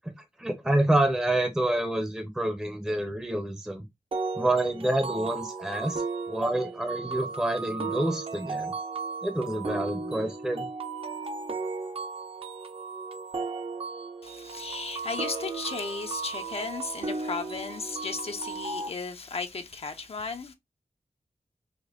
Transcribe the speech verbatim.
I thought I thought I was improving the realism. My dad once asked, "Why are you fighting ghosts again?" It was a valid question. I used to chase chickens in the province just to see if I could catch one.